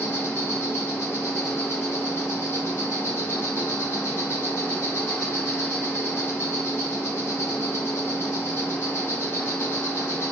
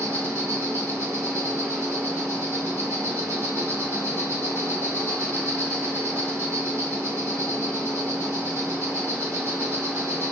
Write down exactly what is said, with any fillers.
(no speech)